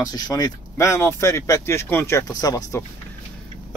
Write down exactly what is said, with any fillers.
Az is van itt. Velem van Feri, Petti és Concerto, szevasztok!